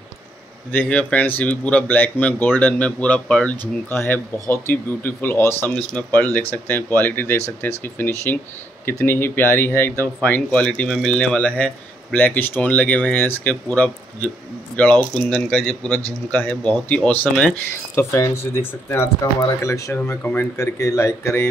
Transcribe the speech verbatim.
देखिए फ्रेंड्स, ये भी पूरा ब्लैक में गोल्डन में पूरा पर्ल झुमका है। बहुत ही ब्यूटीफुल ऑसम इसमें पर्ल देख सकते हैं, क्वालिटी देख सकते हैं, इसकी फिनिशिंग कितनी ही प्यारी है, एकदम फाइन क्वालिटी में मिलने वाला है। ब्लैक स्टोन लगे हुए हैं इसके, पूरा जड़ाऊ कुंदन का ये पूरा झुमका है, बहुत ही ऑसम है। तो फ्रेंड्स, ये देख सकते हैं आज का हमारा कलेक्शन, हमें कमेंट करके लाइक करें।